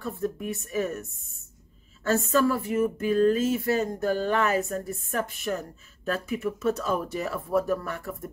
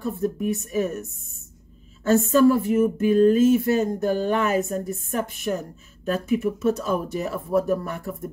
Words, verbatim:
of the beast is. And some of you believe in the lies and deception that people put out there of what the mark of the